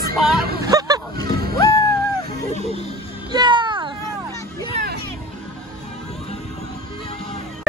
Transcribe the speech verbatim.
spot. Woo! Yeah! Yeah!